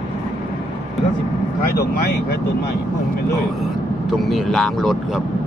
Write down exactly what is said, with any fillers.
แล้วสิขายดอกไม้ขายต้นไม้พวกมันไม่เลยตรงนี้ล้างรถครับ